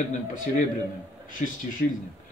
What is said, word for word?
по серебряным, шести жизням.